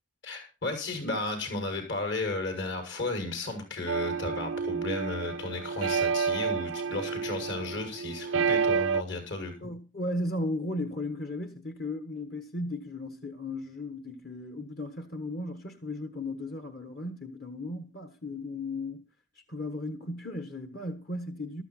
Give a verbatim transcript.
Ouais, si, bah, tu m'en avais parlé euh, la dernière fois. Il me semble que tu avais un problème, euh, ton écran il scintillait ou tu- lorsque tu lançais un jeu, il se coupait ton ordinateur du coup. Oh, ouais, c'est ça. En gros, les problèmes que j'avais, c'était que mon P C, dès que je lançais un jeu ou dès que, au bout d'un certain moment, genre, tu vois, je pouvais jouer pendant deux heures à Valorant et au bout d'un moment, paf, euh, mon- je pouvais avoir une coupure et je savais pas à quoi c'était dû.